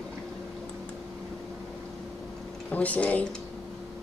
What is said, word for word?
I would say